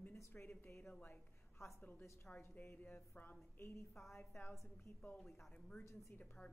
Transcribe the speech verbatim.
Administrative data like hospital discharge data from eighty-five thousand people. We got emergency department